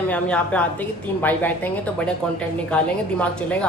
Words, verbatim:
हम यहाँ पे आते कि तीन भाई बैठेंगे तो बड़े कंटेंट निकालेंगे, दिमाग चलेगा।